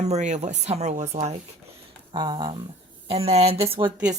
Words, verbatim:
memory of what summer was like. Um, and then this was this